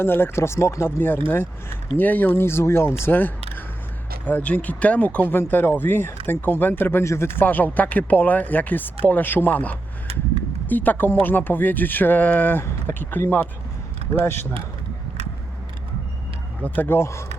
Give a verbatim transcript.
Elektrosmog nadmierny,niejonizujący. Dzięki temu konwenterowi ten konwenter będzie wytwarzał takie pole, jak jest pole Schumana. I taką, można powiedzieć, taki klimat leśny. Dlatego